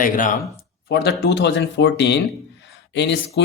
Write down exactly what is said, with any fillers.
diagram for the two thousand fourteen in school